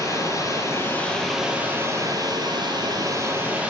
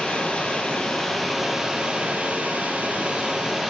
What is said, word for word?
(no speech)